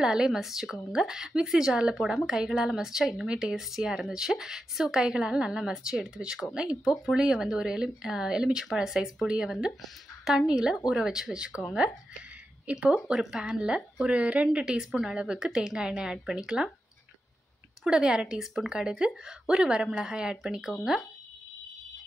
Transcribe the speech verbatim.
கைகளாலே மசிச்சுக்கோங்க. Mixie ஜாரில் போடாமல் கைகளால் மசிச்சா இன்னுமே டேஸ்டியாக இருந்துச்சு. ஸோ கைகளால் நல்லா மசிச்சு எடுத்து வச்சுக்கோங்க. இப்போது புளியை வந்து ஒரு எலி எலுமிச்சம்பழ சைஸ் புளியை வந்து தண்ணியில் ஊற வச்சு வச்சுக்கோங்க. இப்போது ஒரு பேனில் ஒரு ரெண்டு டீஸ்பூன் அளவுக்கு தேங்காய் எண்ணெய் ஆட் பண்ணிக்கலாம். கூடவே அரை டீஸ்பூன் கடுகு, ஒரு வரமிளகாய் ஆட் பண்ணிக்கோங்க.